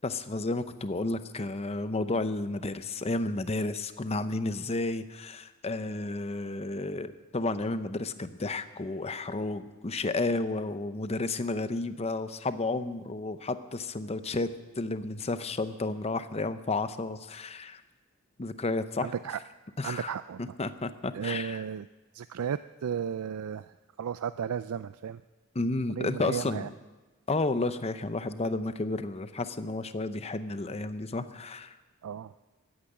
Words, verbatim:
بس فزي ما كنت بقول لك آه، موضوع المدارس، ايام المدارس كنا عاملين ازاي؟ آه، طبعا ايام المدارس كانت ضحك واحراج وشقاوه ومدرسين غريبه واصحاب عمر، وحتى السندوتشات اللي بننساها في الشنطه ونروح نلاقيها مفعصه. ذكريات، عندك صح. حق، عندك حق والله. آه ذكريات، آه خلاص عدى عليها الزمن، فاهم. أمم، انت ونجم ايامها اصلا. يعني. اه والله صحيح، يعني الواحد بعد ما كبر حس ان هو شويه بيحن الايام دي، صح. اه